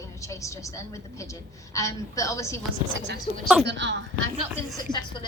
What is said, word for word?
chase just then with the pigeon, um, but obviously wasn't successful, and she's gone, oh, I've not been successful